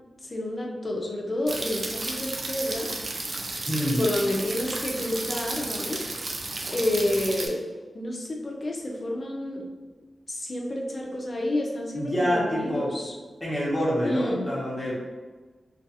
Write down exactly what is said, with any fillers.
se inundan todo, sobre todo en los casos de piedra, mm. por donde tienes que cruzar, ¿vale? Eh, no sé por qué se forman siempre charcos ahí, están siempre... Ya, tipo, en el borde, ¿no? Mm. Donde